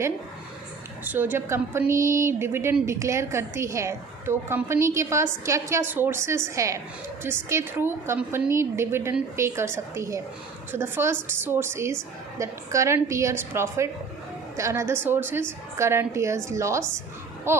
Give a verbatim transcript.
सो जब company dividend declare करती है तो कंपनी के पास क्या क्या सोर्सेस है जिसके थ्रू कंपनी डिविडेंड पे कर सकती है. So the first source is that current years profit, the another source is current years loss, और